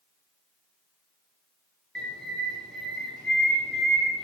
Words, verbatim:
(no speech)